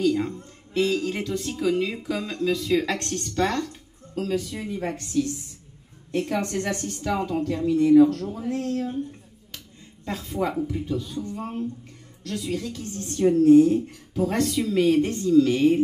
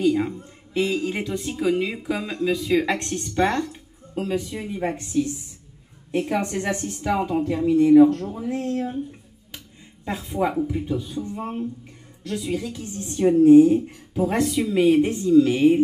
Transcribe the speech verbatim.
Et il est aussi connu comme Monsieur Axis Park ou Monsieur Livaxis. Et quand ces assistantes ont terminé leur journée, parfois ou plutôt souvent, je suis réquisitionnée pour assumer des emails